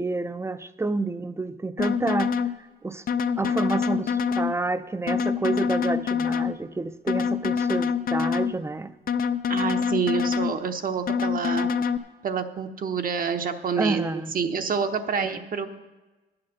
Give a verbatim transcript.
Eu acho tão lindo e tem tanta os, a formação do sotaque, né? Essa coisa da jardinagem, que eles têm essa preciosidade, né? Ah, sim, eu sou, eu sou louca pela, pela cultura japonesa, Aham. sim. Eu sou louca pra ir pro